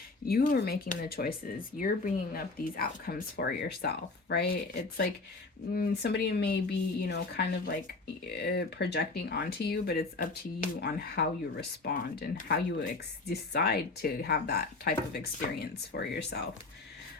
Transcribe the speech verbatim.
You are making the choices. You're bringing up these outcomes for yourself, right? It's like mm, somebody may be, you know, kind of like uh, projecting onto you, but it's up to you on how you respond and how you ex decide to have that type of experience for yourself.